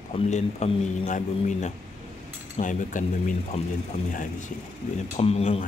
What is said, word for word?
ผมเรียนพอมีง่ายบ่มีนะง่ายไปกันบ่มีผมเรียนพอมีหายไปสิอยู่ในพอมมันง่าย